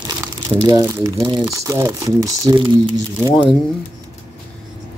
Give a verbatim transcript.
I got an advanced stack from Series one.